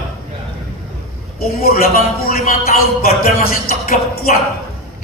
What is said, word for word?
Umur delapan puluh lima tahun, badan masih tegap kuat.